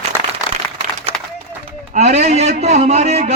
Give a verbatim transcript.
अरे ये तो हमारे